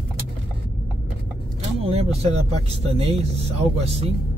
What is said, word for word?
Eu não lembro se era paquistanês, algo assim.